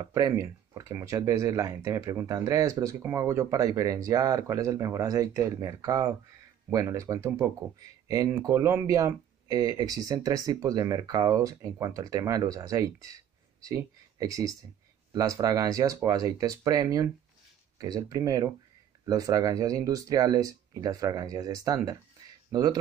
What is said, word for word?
premium, porque muchas veces la gente me pregunta, Andrés, pero es que ¿cómo hago yo para diferenciar cuál es el mejor aceite del mercado? Bueno, les cuento un poco. En Colombia eh, existen tres tipos de mercados en cuanto al tema de los aceites, ¿sí? Existen las fragancias o aceites premium, que es el primero, las fragancias industriales y las fragancias estándar. Nosotros